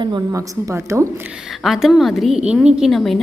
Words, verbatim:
One மார்க்ஸும் பார்த்தோம். அது மாதிரி இன்றைக்கி நம்ம என்ன